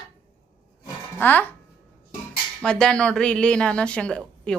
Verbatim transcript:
ಆ ಮಧ್ಯಾಹ್ನ ನೋಡ್ರಿ ಇಲ್ಲಿ ನಾನು ಶೇಂಗಾ